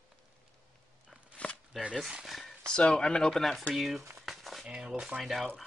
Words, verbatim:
There it is. So I'm going to open that for you, and we'll find out